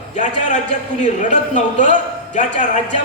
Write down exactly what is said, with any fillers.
ज्याच्या राज्यात कुणी रडत नव्हतं, ज्याच्या राज्यात